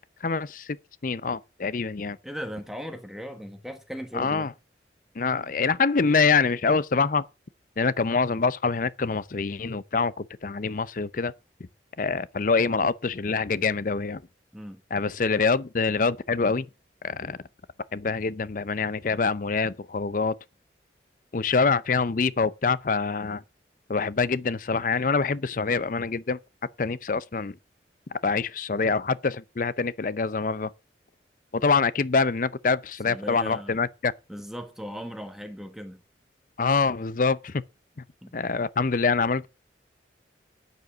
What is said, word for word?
خمس ست سنين اه تقريبا يعني. ايه ده ده انت عمرك في الرياضه، انت بتعرف تتكلم في اردو بقى. اه نا- الى حد ما يعني مش قوي الصراحه، لان انا كان معظم بقى اصحابي هناك كانوا مصريين وبتاع، وكنت تعليم مصري وكده. آه فاللي هو ايه ما لقطتش اللهجه جامد قوي يعني. امم. آه بس الرياض الرياض حلو قوي. آه بحبها جدا بامانه يعني، فيها بقى مولات وخروجات، والشوارع فيها نظيفه وبتاع ف فبحبها جدا الصراحه يعني. وانا بحب السعوديه بامانه جدا، حتى نفسي اصلا ابقى اعيش في السعوديه، او حتى اسافر لها تاني في الاجازه مره. وطبعا اكيد بقى بما انك كنت قاعد في السعوديه فطبعا رحت السعوديه مكه. بالظبط، وعمره وحج وكده. اه بالظبط. آه الحمد لله انا عملت